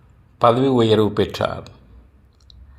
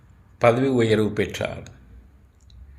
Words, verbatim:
பதவி உயர்வு பெற்றார்.